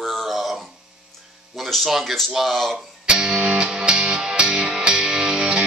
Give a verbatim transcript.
where um, when the song gets loud,